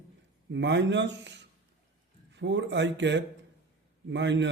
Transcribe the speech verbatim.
minus four I cap minus